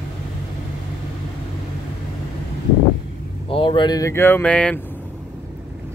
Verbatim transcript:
All ready to go, man.